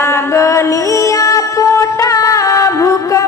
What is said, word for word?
लागलिया पोटा भूख